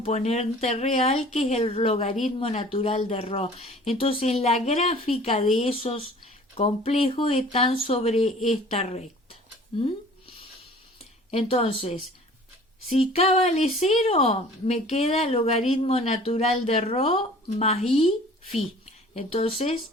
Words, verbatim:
componente real, que es el logaritmo natural de Rho. Entonces la gráfica de esos complejos están sobre esta recta. ¿Mm? Entonces, si K vale cero, me queda logaritmo natural de Rho más I phi. Entonces,